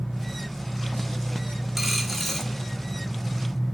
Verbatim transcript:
(no speech)